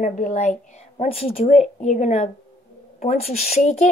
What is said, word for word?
gonna be like, once you do it, you're gonna, once you shake it,